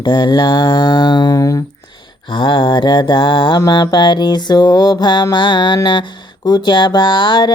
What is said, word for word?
హారదామ పరిశోభమాన కుచభార